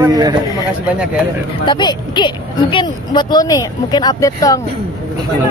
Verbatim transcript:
Terima kasih banyak ya. Tapi Ki, mungkin buat lo nih, mungkin update dong.